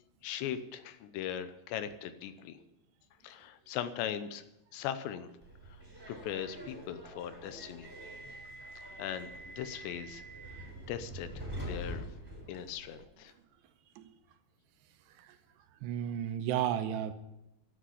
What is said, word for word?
shaped their character deeply. Sometimes suffering prepares people for destiny, and this phase tested their inner strength. Mm, yeah, yeah.